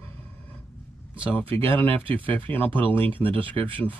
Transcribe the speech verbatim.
So if you got an F two fifty, and I'll put a link in the description